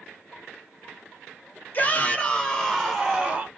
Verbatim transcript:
Got him!